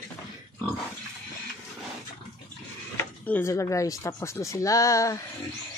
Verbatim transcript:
Ayan sila guys, tapos na sila.